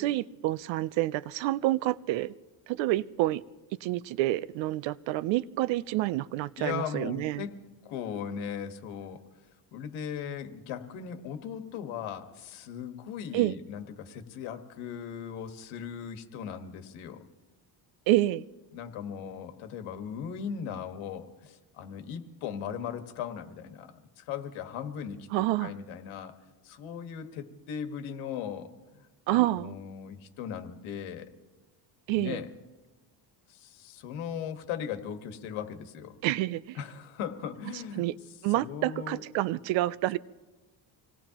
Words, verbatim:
水いっぽんさんぜんえんだったらさんぼん買って、例えばいっぽんいちにちで飲んじゃったらみっかでいちまん円なくなっちゃいまいや、すよね。もう結構ね、そう。それで逆に弟はすごええ。い、なんていうか、節約をする人なんですよ。ええ。なんかもう、例えばウインナーをあのいっぽん丸々使うなみたいな、使う時は半分に切って使いみああ。たいな、そういう徹底ぶりの、あああ。の、人なので、ええ。ね。そのふたりが同居してるわけですよ。確かに、全く価値そ観の違うふたり